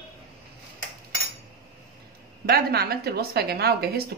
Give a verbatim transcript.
بعد ما عملت الوصفه يا جماعه وجهزت